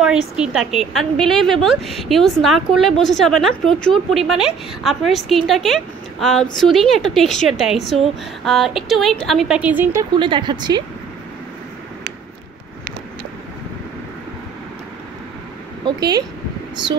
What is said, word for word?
আর স্কিনটাকে unbelievable use না করলে বোঝা যাবে না প্রচুর পরিমাণে আপনার স্কিনটাকে সুদিং একটা টেক্সচার দেয় সো একটু ওয়েট আমি প্যাকেজিংটা খুলে দেখাচ্ছি ওকে সো